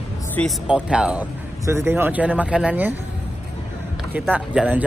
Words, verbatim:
Swiss Hotel. So kita tengok macam mana makanannya. Kita jalan-jalan.